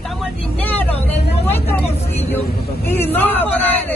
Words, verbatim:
Estamos el dinero de nuestro bolsillo y no por él.